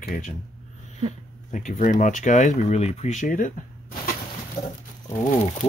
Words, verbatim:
Cajun. Thank you very much, guys. We really appreciate it. Oh, cool.